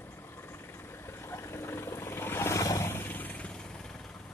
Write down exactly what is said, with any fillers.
(no speech)